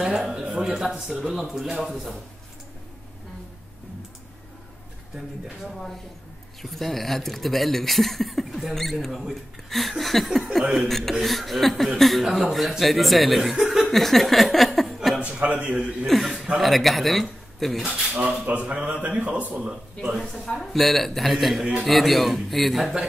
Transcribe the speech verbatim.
الفوليا بتاعت السيربيلم كلها واخده صبغه. كتبتها منين ده؟ برافو عليك. شفتها انا كنت بقلب. كتبتها منين ده انا بموتك. ايوه دي ايوه لا دي سهله دي. لا مش الحاله دي، هي نفس الحاله. ارجعها تاني؟ تمام. اه انتوا عايزين حاجه منها تاني خلاص ولا؟ طيب نفس الحاله؟ لا لا دي حاله تانيه. هي دي اه هي دي.